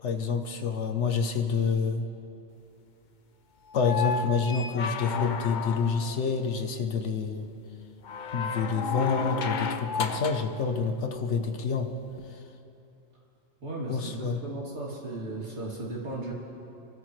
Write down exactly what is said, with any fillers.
Par exemple, sur, euh, moi, j'essaie de, par exemple, imaginons que je développe des, des logiciels et j'essaie de les, de les vendre ou des trucs comme ça, j'ai peur de ne pas trouver des clients. Ouais, mais En c'est soi. exactement ça. C'est, ça, ça dépend du